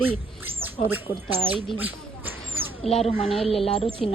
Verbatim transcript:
ಕೊಟ್ಟು ಅವ್ರಿಗೆ ಕೊಡ್ತಾಯಿದ್ದೀವಿ. ಎಲ್ಲರೂ ಮನೆಯಲ್ಲಿ ಎಲ್ಲರೂ ತಿನ್ನೋ